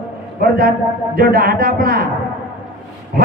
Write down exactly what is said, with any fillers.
पर जो डाटा अपना